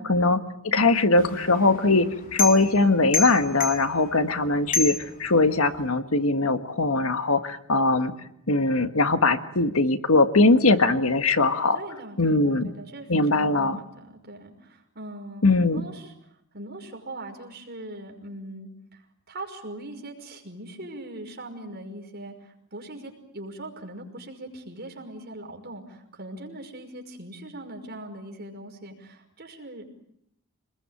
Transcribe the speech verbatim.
可能一开始的时候可以稍微先委婉的，然后跟他们去说一下，可能最近没有空，然后，嗯嗯，然后把自己的一个边界感给它设好。对的对的对嗯，的，确实是这明白了。样的，对。嗯，很嗯。多时很多时候啊，就是，嗯，它属于一些情绪上面的一些不是一些有时候可能都不是一些体力上的一些劳动，可能真的是一些情绪上的这样的一些东西。就是